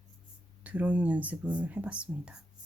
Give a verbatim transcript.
드로잉 연습을 해봤습니다.